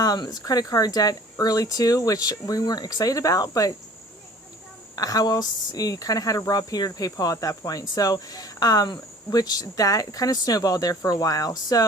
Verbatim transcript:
um, credit card debt early too, which we weren't excited about, but how else? You kind of had to rob Peter to pay Paul at that point. So, um, which that kind of snowballed there for a while. So